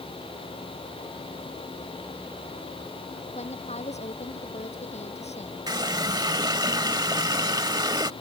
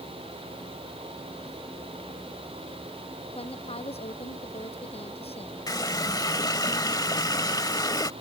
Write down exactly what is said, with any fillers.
When the pod is opened, the birds begin to sing.